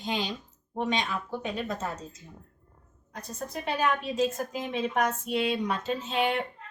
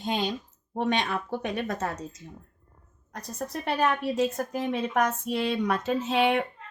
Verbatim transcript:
हैं वो मैं आपको पहले बता देती हूँ। अच्छा, सबसे पहले आप ये देख सकते हैं मेरे पास ये मटन है